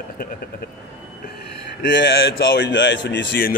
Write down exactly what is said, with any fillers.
Yeah, it's always nice when you see a